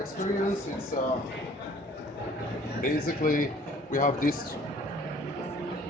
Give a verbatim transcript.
Experience is uh, basically we have this